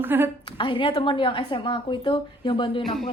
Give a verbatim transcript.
Akhirnya teman yang S M A aku itu yang bantuin aku